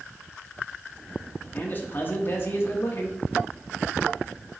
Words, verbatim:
And as pleasant as he has been looking,